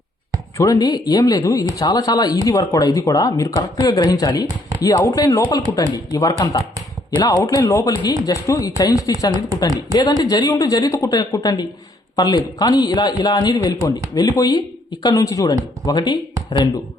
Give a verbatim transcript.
చూడండి, ఏం లేదు, ఇది చాలా చాలా ఈజీ వర్క్ కూడా. ఇది కూడా మీరు కరెక్ట్గా గ్రహించాలి. ఈ అవుట్లైన్ లోపల కుట్టండి. ఈ వర్క్ అంతా ఇలా అవుట్లైన్ లోపలికి జస్ట్ ఈ చైన్ స్టిచ్ అనేది కుట్టండి. లేదంటే జరి ఉంటూ జరితో కుట్ట కుట్టండి పర్లేదు. కానీ ఇలా ఇలా అనేది వెళ్ళిపోండి. వెళ్ళిపోయి ఇక్కడ నుంచి చూడండి, ఒకటి రెండు